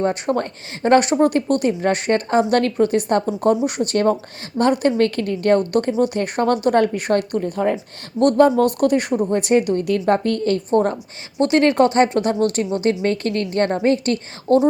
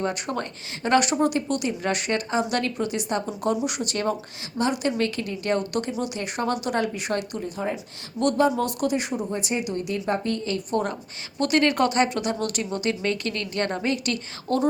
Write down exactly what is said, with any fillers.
দেওয়ার সময় রাষ্ট্রপতি পুতিন রাশিয়ার আমদানি প্রতিস্থাপন কর্মসূচি এবং ভারতের মেক ইন ইন্ডিয়া উদ্যোগের মধ্যে সমান্তরাল বিষয় তুলে ধরেন। বুধবার মস্কোতে শুরু হয়েছে দুই দিনব্যাপী এই ফোরাম। পুতিনের কথায় প্রধানমন্ত্রী মোদীর মেক ইন ইন্ডিয়া নামে একটি অনু